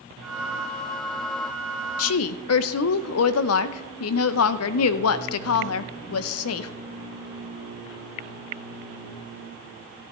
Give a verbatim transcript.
She, Ursule, or the lark, he no longer knew what to call her, was safe.